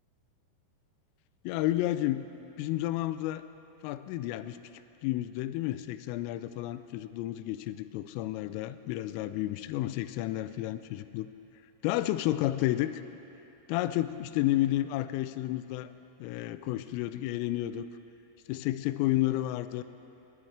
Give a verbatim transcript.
Ya Hülya'cığım bizim zamanımızda farklıydı ya biz küçüklüğümüzde değil mi? seksenlerde falan çocukluğumuzu geçirdik. doksanlarda biraz daha büyümüştük ama seksenler falan çocukluk. Daha çok sokaktaydık. Daha çok işte ne bileyim arkadaşlarımızla e, koşturuyorduk, eğleniyorduk. İşte seksek oyunları vardı.